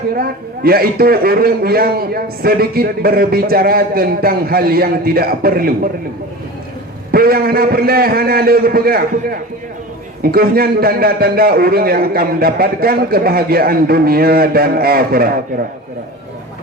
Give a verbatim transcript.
yaitu orang yang sedikit berbicara tentang hal yang tidak perlu. Apa yang hana perlu hana le pegang. Engkaunya tanda-tanda orang yang akan mendapatkan kebahagiaan dunia dan akhirat.